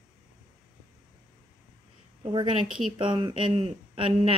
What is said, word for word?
But we're going to keep them in a net.